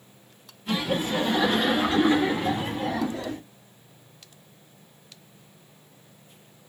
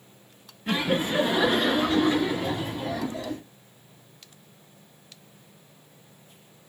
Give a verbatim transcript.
(no speech)